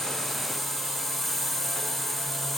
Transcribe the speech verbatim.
(no speech)